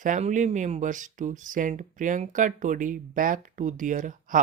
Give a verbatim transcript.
family members to send Priyanka Todi back to their house.